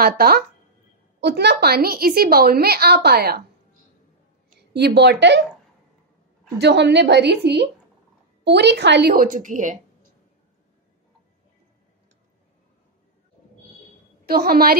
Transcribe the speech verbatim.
आता उतना पानी इसी बाउल में आ पाया। ये बॉटल जो हमने भरी थी पूरी खाली हो चुकी है। तो हमारी